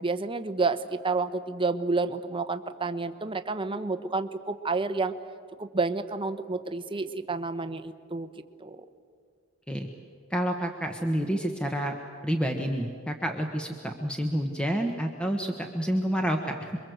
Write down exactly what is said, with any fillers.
Biasanya juga sekitar waktu tiga bulan untuk melakukan pertanian itu mereka memang membutuhkan cukup air yang cukup banyak karena untuk nutrisi si tanamannya itu, gitu. Oke, kalau Kakak sendiri secara pribadi nih, Kakak lebih suka musim hujan atau suka musim kemarau, Kak?